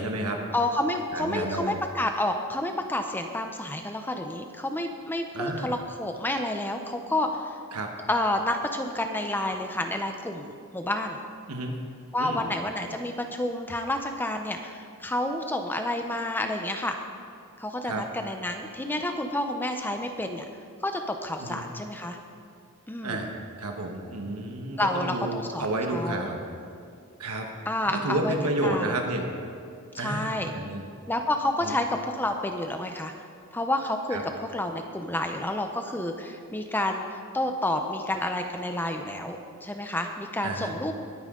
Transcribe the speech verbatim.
ใช่ไหมครับ? อ๋อ เขาไม่ เกขาไม่ เขาไม่ประกาศออก เขาไม่ประกาศเสียงตามสายกันแล้วค่ะเดี๋ยวนี้ เขาไม่ ไม่พอูดโทรา โข่ง ไม่อะไรแล้ว เขาก็ ครับ เอ่อ นัดประชุมกันใน ไลน์ เลยค่ะ ใน ไลน์ กลุ่มหมู่บ้าน อือฮึ ว่อาืวันไหน วันไหนจะมีประชุม ทางราชการเนี่ยเขาส่งอะไรมา อะไรอย่างเงี้ยค่ะ เขาก็จะนครััดบ กันในนั้น ทีเนี้ยถ้าคุณพ่อคุณแม่ใช้ไม่เป็นเนี่ย ก็จะตกข่าอวืสาร ใช่ไหมม คะ อืม อา ครับผม อืม เรก็า ต้องเราก็ต้องสเออาไว้นเขดูข่า าว ครับ อา เอก็ถือว่าาไวเ้ป็นประโยชน์นะติดตาม ครับเนี่ย อใชา ่ อันนี้ แล้วพอเขาก็ใช้กับพวกเราเป็นอยู่แล้วไงคะ เพราะว่าเขาคุครยับ กับพวกเราในกลุ่ม ไลน์ อยู่แล้ว เราก็คือมีการโต้ตอบ มีการอะไรกันใน ไลน์ อยู่แล้ว ใช่ไหมคะ มีกาอรส่งรูา ป